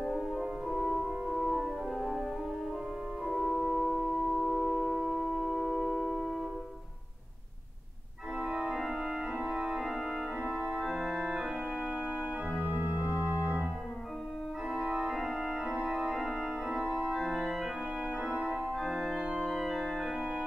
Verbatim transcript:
(no speech)